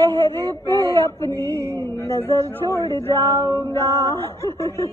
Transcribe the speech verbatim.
चेहरे पे अपनी नजर छोड़ जाऊंगा।